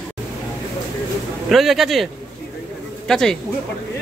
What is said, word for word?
फिरोज क्या चाहिए क्या चाहिए?